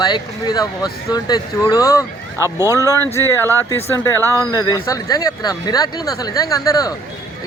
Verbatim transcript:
Bike మీద వస్తుంటే చూడు, ఆ బోన్ లో నుంచి ఎలా తీస్తుంటే ఎలా ఉంది అది. అసలు నిజంగా చెప్తున్నా, మిరాకిల్ ఉంది అసలు నిజంగా. అందరూ